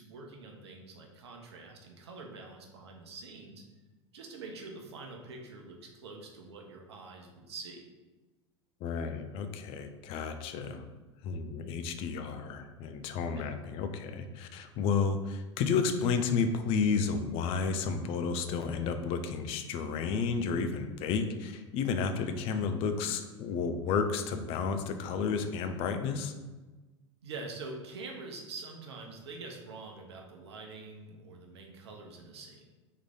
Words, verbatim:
working on things like contrast and color balance behind the scenes, just to make sure the final picture looks close to what your eyes would see. Right. Okay. Gotcha. Hmm, H D R and tone mapping. Okay. Well, could you explain to me, please, why some photos still end up looking strange or even fake, even after the camera looks well, works to balance the colors and brightness? Yeah, so cameras sometimes they guess wrong about the lighting or the main colors in a scene.